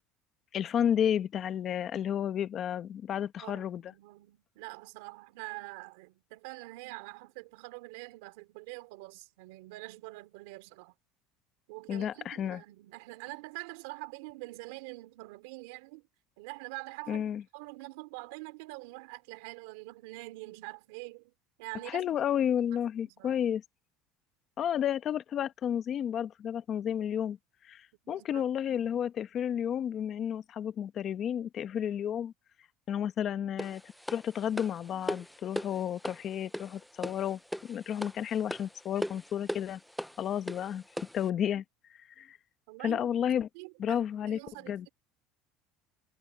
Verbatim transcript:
الفان داي بتاع ال- اللي هو بيبقى بعد اه. التخرج ده. لا بصراحة احنا اتفقنا ان هي على حفلة التخرج اللي هي تبقى في الكلية وخلاص، يعني بلاش بره الكلية بصراحة. لا وكمان احنا. احنا انا اتفقت بصراحة بيني وبين زمايلي المقربين يعني، ان احنا بعد حفلة مم. التخرج ناخد بعضنا كده ونروح اكل حلو، نروح نادي مش عارف ايه، طب يعني لازم حلو قوي حفلة والله، بصراحة. كويس. اه ده يعتبر تبع التنظيم برضه، تبع تنظيم اليوم. ممكن بالظبط. والله اللي هو تقفلوا اليوم بما انه اصحابك مغتربين، تقفلوا اليوم انه مثلا آه، تروح تتغدوا مع بعض، تروحوا كافيه، تروحوا تتصوروا، تروحوا مكان حلو عشان تصوروا كام صورة كده. خلاص بقى التوديع. والله فلا والله، بصي انا برافو وجهة عليكم نظري بجد.